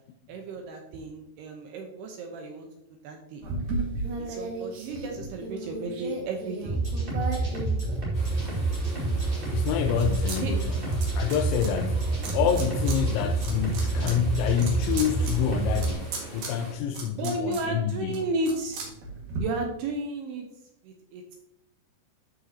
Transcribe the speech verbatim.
every other thing, um, ev- whatsoever you want to do that day, it's on. But do you get to celebrate your birthday imuje every day? èèyàn tó bá nǹkan. It's not about Do you, celebration. I just said that all the things that you can that you choose to do on that day, you can choose to do but you on are any day. doing it. You are doing it with it